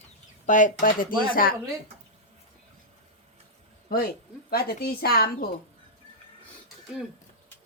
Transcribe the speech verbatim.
ไปไปแต่ตีสามเฮ้ยไปแต่ตีสามผู้